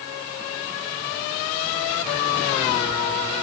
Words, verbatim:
(no speech)